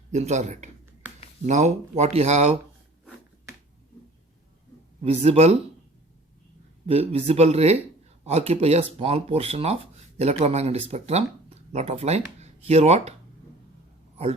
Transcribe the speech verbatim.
infrared. Now what you have? Visible, visible ray occupy a small portion of electromagnetic spectrum, lot of line. Here what?